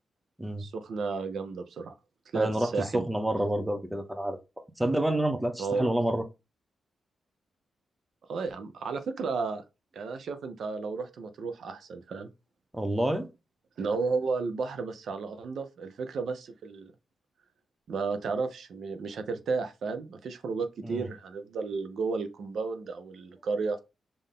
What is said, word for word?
إمم. السخنة جامدة بصراحة، طلعت أنا رُحت الساحل. السخنة مرّة برضه قبل كده، فأنا عارف. تصدق بقى إن أنا ما طلعتش الساحل آه. ولا مرّة؟ آه يا عم، على فكرة يعني أنا شايف أنت لو رُحت مطروح أحسن، فاهم؟ والله! ده هو، هو البحر بس على أنضف، الفكرة بس في ال ما تعرفش م مش هترتاح، فاهم؟ ما فيش خروجات إمم. كتير، هنفضل جوّه الcompound أو القرية.